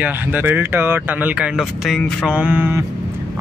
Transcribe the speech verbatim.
Yeah, they built a tunnel kind of thing from